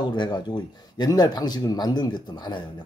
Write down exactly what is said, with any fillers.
해가지고 옛날 방식을 만든 것도 많아요.